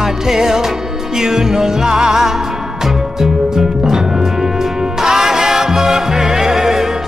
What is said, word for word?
I tell you no lie. I have heard